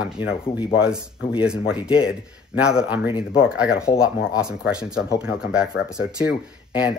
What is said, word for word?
you know, who he was, who he is, and what he did. Now that I'm reading the book, I got a whole lot more awesome questions, so I'm hoping he'll come back for episode two. And